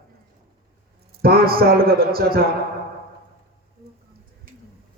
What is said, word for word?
पांच साल का बच्चा था,